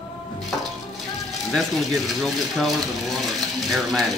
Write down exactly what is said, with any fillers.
That's going to give it a real good color, but a lot of aromatic.